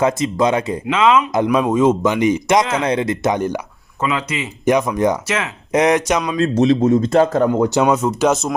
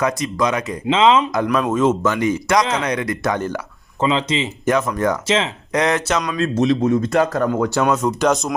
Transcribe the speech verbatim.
kati baara kɛ naam alimami o y'o bannen taa kana yɛrɛ de taale la Konate i y'a faamuya tiɲɛ ɛɛ caman bi boli boli u bi taa karamɔgɔ caman fɛ u bi taa so